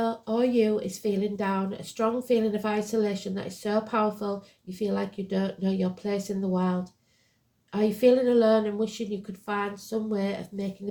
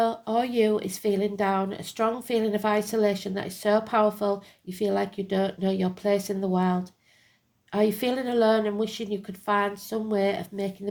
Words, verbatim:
or you is feeling down, a strong feeling of isolation that is so powerful you feel like you don't know your place in the world? Are you feeling alone and wishing you could find some way of making the